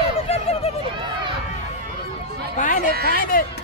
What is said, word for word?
Find it, find it.